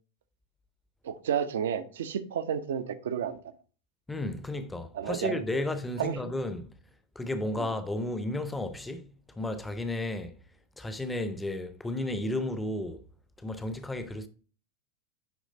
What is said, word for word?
독자 중에 칠십 퍼센트는 댓글을 안 달아. 음, 그니까. 안 사실 하면 내가 드는 삼십, 생각은 그게 뭔가 너무 익명성 없이 정말 자기네 자신의 이제 본인의 이름으로 정말 정직하게 글을